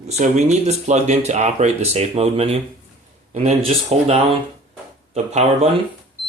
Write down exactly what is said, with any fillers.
So we need this plugged in to operate the safe mode menu. And then just hold down the power button